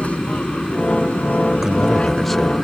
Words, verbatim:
Another headset.